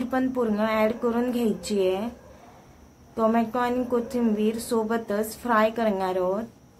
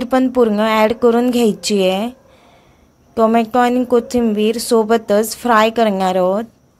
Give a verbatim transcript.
पण पूर्ण ॲड करून घ्यायची आहे। टोमॅटो आणि कोथिंबीर सोबतच फ्राय करणार आहोत।